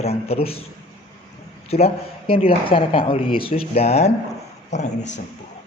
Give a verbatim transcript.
perang terus. Itulah yang dilaksanakan oleh Yesus dan orang ini sembuh.